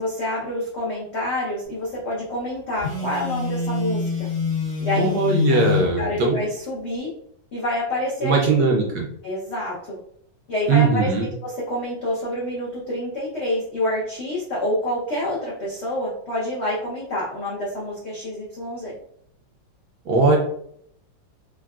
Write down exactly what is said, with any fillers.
Você abre os comentários e você pode comentar qual é o nome dessa música. E aí o Olha, comentário ele então vai subir e vai aparecer uma aqui. dinâmica. Exato. E aí vai aparecer que Uhum. você comentou sobre o minuto trinta e três, e o artista ou qualquer outra pessoa pode ir lá e comentar: "O nome dessa música é X Y Z". Olha